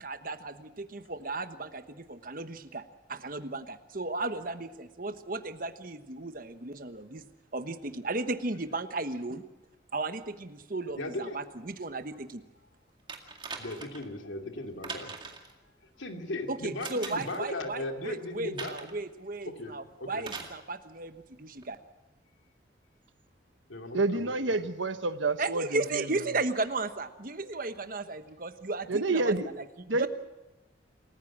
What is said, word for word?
that has been taken from, that has the bank I taken from, cannot do Shikai, I cannot do banker. So how does that make sense? What what exactly is the rules and regulations of this of this taking? Are they taking the banker alone, or are they taking the soul of the Zapati? Which one are they taking? They're taking this. They're taking the banker. See, see, okay, bank, so why banker, why why uh, wait the, wait the wait wait okay, now? Okay. Why is Zapati not able to do Shikai? They did not hear the voice of just. You, you see, you see that you cannot answer. The reason why you cannot answer is because you are taking the like you.